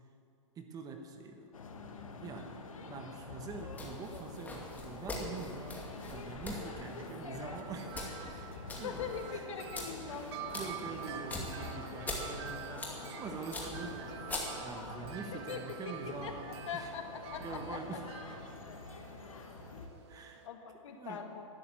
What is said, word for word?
e tudo é possível. E olha, vamos fazer, eu vou fazer exatamente a magnífica camisola. A magnífica camisola. Eu quero dizer mas olha só mesmo. A magnífica camisola. Eu agora. Opa, cuidado.